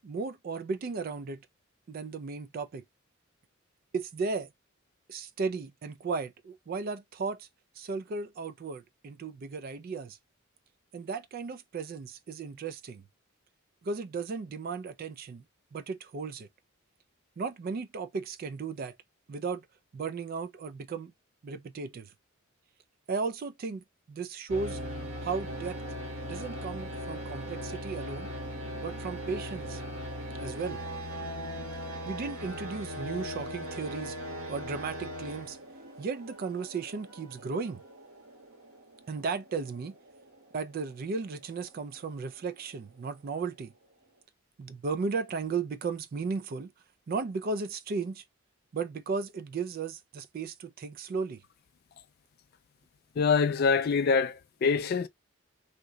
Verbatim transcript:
more orbiting around it than the main topic. It's there, steady and quiet, while our thoughts circle outward into bigger ideas. And that kind of presence is interesting because it doesn't demand attention, but it holds it. Not many topics can do that without burning out or become repetitive. I also think this shows how depth doesn't come from complexity alone, but from patience as well. We didn't introduce new shocking theories or dramatic claims, yet the conversation keeps growing. And that tells me that the real richness comes from reflection, not novelty. The Bermuda Triangle becomes meaningful not because it's strange, but because it gives us the space to think slowly. Yeah, exactly. That patience